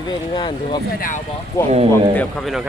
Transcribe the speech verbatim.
เว้นงานถือว่าเสื้อดาวบ่กวางกวางเติบครับพี่น้อง